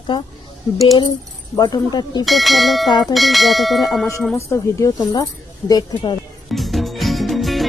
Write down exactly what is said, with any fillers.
একটা বেল বাটনটা টিপে ফেলো তাড়াতাড়ি, যাতে করে আমার সমস্ত ভিডিও তোমরা দেখতে পারো।